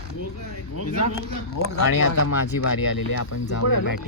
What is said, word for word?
आणि आता माझी बारी आलेली आहे, आपण जाऊया बॅटिंग